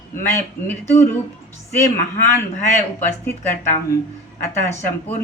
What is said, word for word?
मैं मृत्यु रूप से महान भय उपस्थित करता हूँ, अतः संपूर्ण